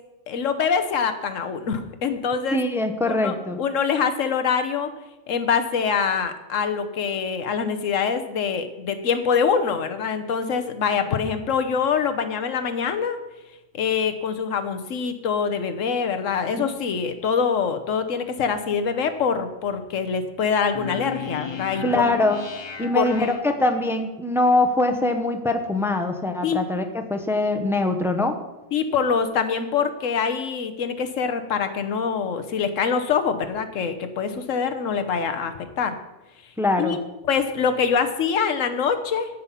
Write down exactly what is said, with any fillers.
los bebés se adaptan a uno. Entonces, sí, es correcto. Uno, uno les hace el horario en base a, a, lo que, a las necesidades de, de tiempo de uno, ¿verdad? Entonces, vaya, por ejemplo, yo los bañaba en la mañana eh, con su jaboncito de bebé, ¿verdad? Eso sí, todo, todo tiene que ser así de bebé por, porque les puede dar alguna alergia, ¿verdad? Y claro, por, y me por... dijeron que también no fuese muy perfumado, o sea, sí. Tratar de que fuese neutro, ¿no? Sí, por los, también porque ahí tiene que ser para que no, si les caen los ojos, ¿verdad? Que, que puede suceder, no les vaya a afectar. Claro. Y pues lo que yo hacía en la noche,